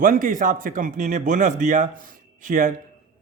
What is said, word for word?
one के हिसाब से कंपनी ने बोनस दिया शेयर